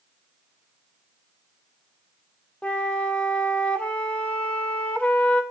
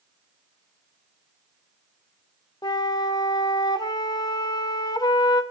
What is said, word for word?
(no speech)